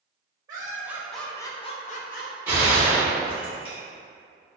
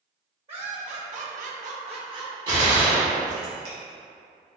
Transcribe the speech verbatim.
(no speech)